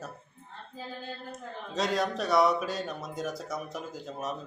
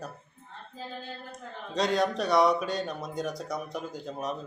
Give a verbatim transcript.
घरी आमच्या गावाकडे ना मंदिराचं काम चालू, त्याच्यामुळे आम्ही